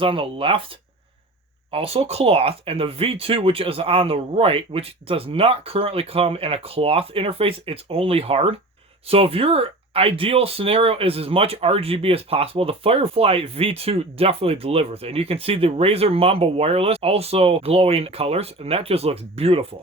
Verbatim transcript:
on the left, also cloth, and the V two, which is on the right, which does not currently come in a cloth interface. It's only hard. So if your ideal scenario is as much R G B as possible, the Firefly V two definitely delivers. And you can see the Razer Mamba Wireless also glowing colors, and that just looks beautiful.